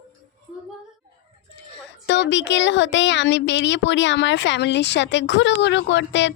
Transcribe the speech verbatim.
তো বিকেল হতেই আমি বেরিয়ে পড়ি আমার ফ্যামিলির সাথে ঘুরু ঘুরু করতে।